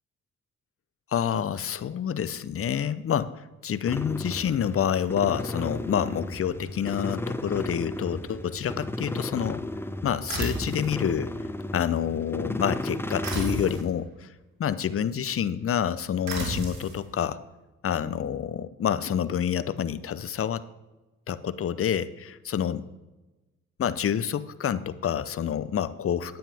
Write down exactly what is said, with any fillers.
ああ、そうですね。まあ、自分自身の場合は、その、まあ、目標的なところで言うと、どどちらかっていうと、その、まあ、数値で見る、あの、まあ、結果っていうよりも、まあ、自分自身がその仕事とか、あの、まあ、その分野とかに携わったことで、その、まあ、充足感とか、その、まあ、幸福